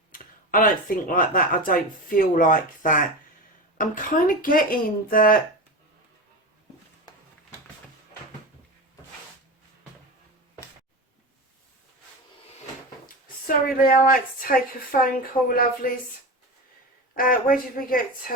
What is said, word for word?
I don't think like that. I don't feel like that. I'm kind of getting that sorry Leo, I had to take a phone call, lovelies. Uh, where did we get to?